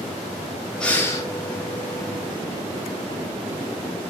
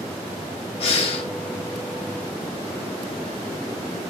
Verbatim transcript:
(no speech)